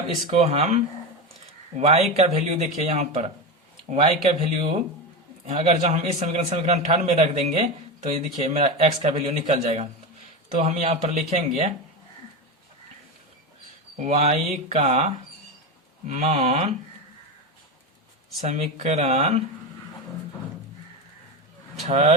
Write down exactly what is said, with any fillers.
इसको हम y का वैल्यू देखिए यहाँ पर y का वैल्यू अगर जब हम इस समीकरण समीकरण थर्ड में रख देंगे तो ये देखिए मेरा x का वैल्यू निकल जाएगा। तो हम यहाँ पर लिखेंगे y का मान समीकरण थर्ड